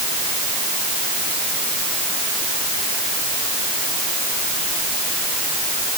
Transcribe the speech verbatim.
(no speech)